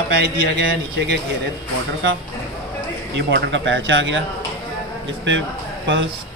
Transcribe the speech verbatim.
patch दिया गया है नीचे के घेरे बॉर्डर का, ये बॉर्डर का पैच आ गया, इस पे पल्स